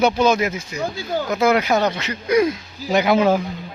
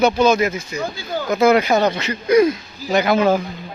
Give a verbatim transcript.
পোলাও দিয়ে দিচ্ছে কত করে খারাপ না খাবো না।